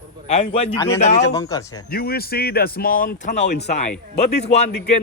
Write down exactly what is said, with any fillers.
And when you go down, you will see the small tunnel inside. But this one, you can